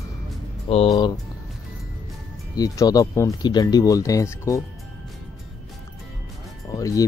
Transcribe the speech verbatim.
और ये चौदह पौंड की डंडी बोलते हैं इसको। और ये